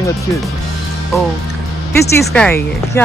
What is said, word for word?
अच्छी है। ओ, किस चीज का है ये? क्या